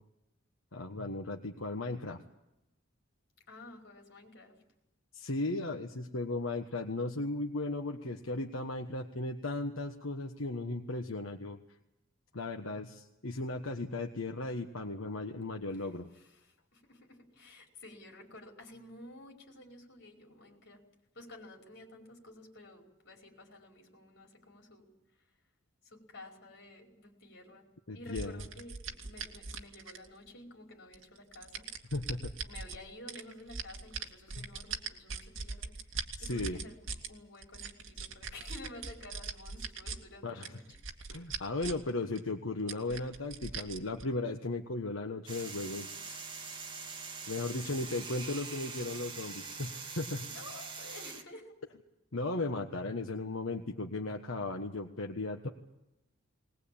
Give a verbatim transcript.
Estaba jugando un ratico al Minecraft. Ah, juegas Minecraft. Sí, a veces juego Minecraft. No soy muy bueno porque es que ahorita Minecraft tiene tantas cosas que uno se impresiona. Yo, la verdad es, hice una casita de tierra y para mí fue may- el mayor logro. Sí, yo recuerdo, hace muchos años jugué yo Minecraft. Pues cuando no tenía tantas cosas, pero pues sí pasa lo mismo, uno hace como su, su casa de, de tierra. De Y tierra. recuerdo que me, me- me llegó la noche y como que no había hecho la casa. Me había ido lejos de la casa y pues eso es enorme, entonces uno se pierde. Y tuve que Sí. hacer un hueco en el piso para que no me atacaran monstruos durante la noche. Ah, bueno, pero se te ocurrió una buena táctica. A mí la primera vez que me cogió la noche en el juego, mejor dicho, ni te cuento lo que me hicieron los zombies. ¡No! No, me mataron eso en un momentico que me acababan y yo perdía todo.